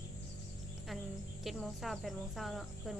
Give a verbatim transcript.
อันเจ็ดโมงเช้าแปดโมงเช้าเนาะเพิ่น